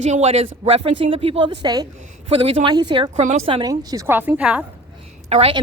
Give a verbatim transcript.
What is referencing the people of the state for the reason why he's here, criminal summoning. She's crossing path. All right. And